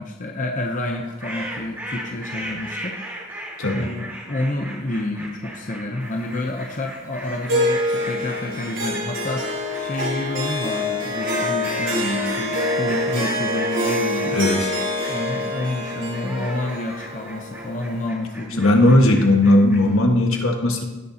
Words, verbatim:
İşte Erline Tomat'ı Türkçe'ye çevirmişti. Tabii. Onu çok severim. Hani böyle açar, arada böyle teker teker izlerim. Hatta şey gibi bir oyun var. Evet. Onun işte normal diye çıkartması falan onu anlatıyor. İşte ben de onu diyecektim. Onlar normal niye çıkartması